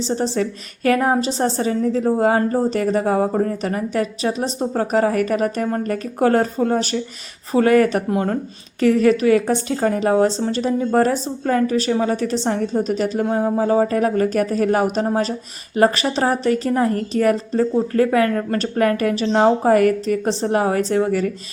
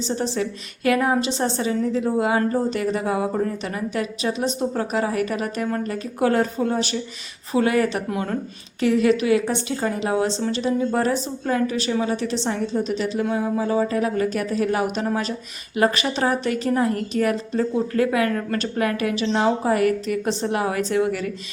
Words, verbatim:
दिसत असेल हे ना आमच्या सासऱ्यांनी दिलं आणलं होतं एकदा गावाकडून येताना आणि त्याच्यातलाच तो प्रकार आहे. त्याला त्या म्हटल्या की कलरफुल असे फुलं येतात म्हणून की हे तू एकाच ठिकाणी लाव असं. म्हणजे त्यांनी बऱ्याच प्लांटविषयी मला तिथे सांगितलं होतं. त्यातलं मला वाटायला लागलं की आता हे लावताना माझ्या लक्षात राहतं आहे की नाही की यातले कुठले प्लॅन्ट म्हणजे प्लॅन्ट यांचे नाव काय आहे ते कसं लावायचं आहे वगैरे